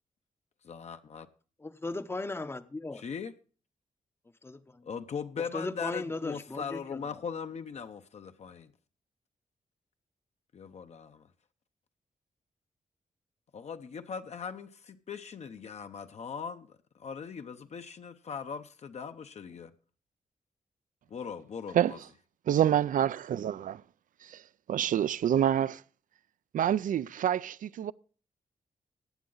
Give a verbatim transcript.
زحمت. افتاده پایین احمد بیا. چی؟ افتاده پایین. تو ببند در مستر رو، من خودم میبینم افتاده پایین. بیا بالا احمد. آقا دیگه پس همین سیت بشینه دیگه احمد ها. آره دیگه بذار بشینه، فرام سیت ده باشه دیگه. برو برو بذار من حرف بزنم. باشه داشت بذار من حرف ممزی فکتی تو با...